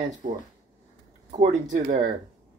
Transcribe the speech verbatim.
stands for, according to their